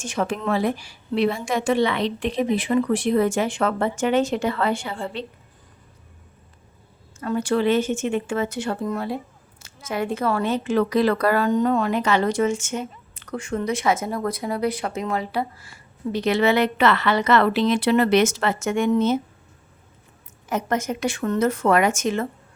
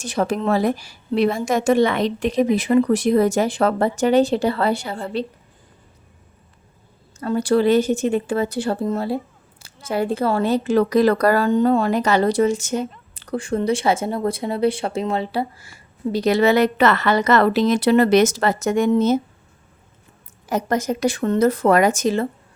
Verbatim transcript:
Shopping মলে। বিভান তো এত লাইট দেখে ভীষণ খুশি হয়ে যায়, সব বাচ্চারাই সেটা হয় স্বাভাবিক। আমরা চলে এসেছি, দেখতে পাচ্ছ শপিং মলে। চারিদিকে অনেক লোকে লোকারণ্য, অনেক আলো জ্বলছে, খুব সুন্দর সাজানো গোছানো বেশ শপিং মলটা। বিকেলবেলা একটু হালকা আউটিংয়ের জন্য বেস্ট বাচ্চাদের নিয়ে। একপাশে একটা সুন্দর ফোয়ারা ছিল।